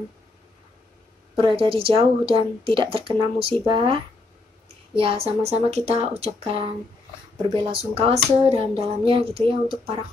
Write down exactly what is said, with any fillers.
berada di jauh dan tidak terkena musibah, ya sama-sama kita ucapkan berbela sungkawa sedalam-dalamnya gitu ya untuk para